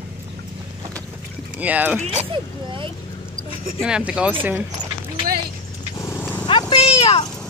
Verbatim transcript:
Yeah. Did you just say Greg? You're gonna have to go soon. Greg. Up here!